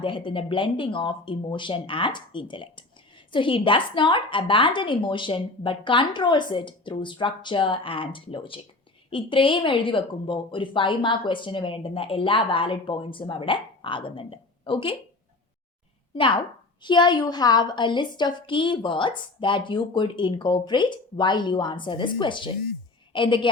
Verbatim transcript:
അദ്ദേഹത്തിൻ്റെ blending of emotion and intellect. So he does not abandon emotion but controls it through structure and logic. ഇത്രയും എഴുതി വെക്കുമ്പോൾ ഒരു five mark question വേണ്ടുന്ന എല്ലാ വാലിഡ് പോയിന്റ്സും അവിടെ ആകുന്നുണ്ട്. Okay, now here you have a list of key words that you could incorporate while you answer this question. എന്തൊക്കെയാണ്